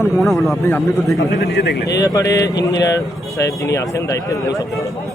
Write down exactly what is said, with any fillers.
মনে হলো আপনি আপনি তো দেখলেন, নিজে দেখলেন এই ব্যাপারে ইঞ্জিনিয়ার সাহেব যিনি আছেন দায়িত্বের উনি সব